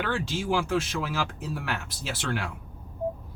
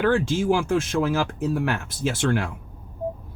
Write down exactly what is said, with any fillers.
Do you want those showing up in the maps? Yes or no?